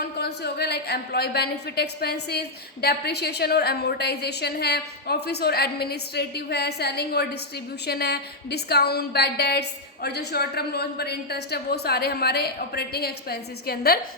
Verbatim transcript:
कौन कौन से हो गए, like employee benefit expenses, depreciation और एमोर्टाइजेशन है, ऑफिस और एडमिनिस्ट्रेटिव है, सेलिंग और डिस्ट्रीब्यूशन है, डिस्काउंट, बैड डेट्स और जो शॉर्ट टर्म लोन पर इंटरेस्ट है वो सारे हमारे ऑपरेटिंग एक्सपेंसेस के अंदर